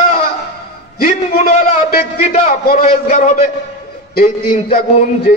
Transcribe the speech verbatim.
তিন গুণওয়ালা ব্যক্তিটা পরহেজগার হবে। এই তিনটা গুণ যে